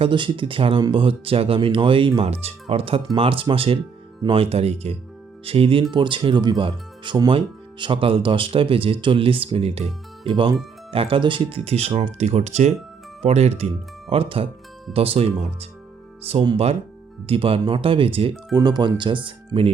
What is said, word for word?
একাদশী তিথি আরম্ভ হচ্ছে আগামী নয়ই মার্চ অর্থাৎ মার্চ মাসের নয় তারিখে। সেই দিন পড়ছে রবিবার, সময় সকাল দশটায় বেজে চল্লিশ মিনিটে এবং একাদশী তিথি সমাপ্তি ঘটছে পরের দিন অর্থাৎ দশই মার্চ সোমবার দিবা নটা বেজে ঊনপঞ্চাশ মিনিট।